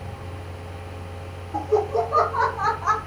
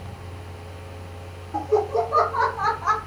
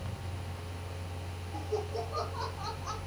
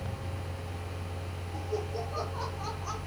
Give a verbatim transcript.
(no speech)